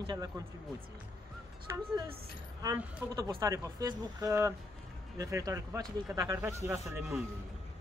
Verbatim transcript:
la contribuții. Și am zis, am făcut o postare pe Facebook referitoare cu vacile, că dacă ar vrea cineva să le mângâie.